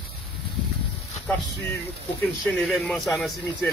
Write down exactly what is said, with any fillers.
Cap suivre pour qu'il chaîne événement ça dans le cimetière.